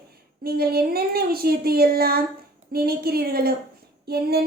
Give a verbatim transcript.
நீங்கள் என்னென்ன விஷயத்தை எல்லாம் நினைக்கிறீர்களோ, என்னென்ன